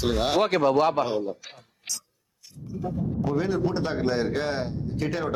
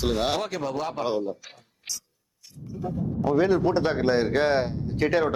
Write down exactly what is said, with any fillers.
சொல்லுங்க. ஓகே பாபு, வியாபாரம். வேலூர் பூட்டத்தாக்கல இருக்க செட்டியார்